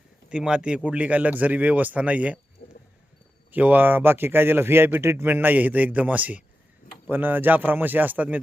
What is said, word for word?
ती माती कुठली काय लक्झरी व्यवस्था नाही आहे किंवा बाकी काय त्याला व्ही आय पी ट्रीटमेंट नाही आहे इथं एकदम अशी. पण जाफरा म्हशी असतात मी